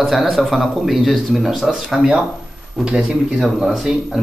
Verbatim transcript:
تاعنا سوف نقوم بإنجاز التمرين العشرة صفحة مئة وثلاثين من الكتاب المدرسي.